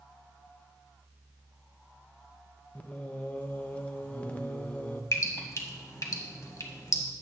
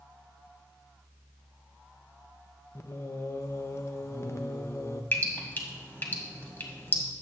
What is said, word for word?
Uh,